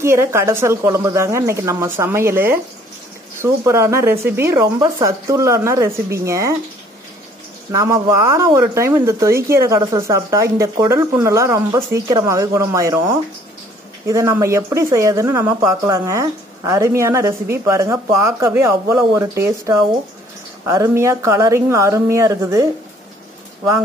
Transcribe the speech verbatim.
கீரை கடைசல் குழம்பு தாங்க இன்னைக்கு நம்ம சமையல். சூப்பரான ரெசிபி, ரொம்ப சத்துள்ளான ரெசிபிங்க. நாம வாரம் ஒரு டைம் இந்த தொய்கீரை கடைசல் சாப்பிட்டா இந்த குடல் புண்ணெல்லாம் ரொம்ப சீக்கிரமாவே குணமாயிரும். இதை நம்ம எப்படி செய்யறதுன்னு நம்ம பார்க்கலாங்க. அருமையான ரெசிபி பாருங்க, பார்க்கவே அவ்வளோ ஒரு டேஸ்டாகவும் அருமையா கலரிங் அருமையா இருக்குது. வாங்க